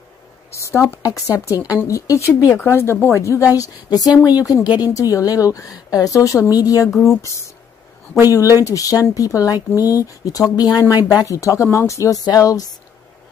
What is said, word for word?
Stop accepting. And it should be across the board. You guys, the same way you can get into your little uh, social media groups where you learn to shun people like me, you talk behind my back, you talk amongst yourselves,